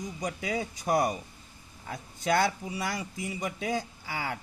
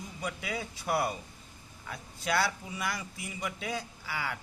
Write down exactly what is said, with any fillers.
दू बटे छः आ चार पूर्णांक तीन बटे आठ